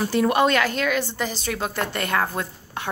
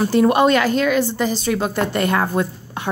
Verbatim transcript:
something. Oh yeah, here is the history book that they have with